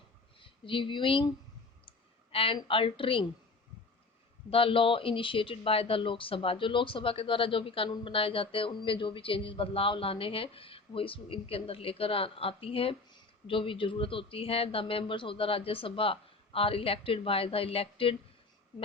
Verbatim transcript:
reviewing and altering the law initiated by the Lok Sabha. जो लोकसभा के द्वारा जो भी कानून बनाए जाते हैं उनमें जो भी चेंजेस बदलाव लाने हैं वो इस इनके अंदर लेकर आ, आती हैं जो भी ज़रूरत होती है। The members of the Rajya Sabha are elected by the elected